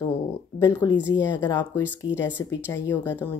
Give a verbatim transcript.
तो बिल्कुल इजी है। अगर आपको इसकी रेसिपी चाहिए होगा तो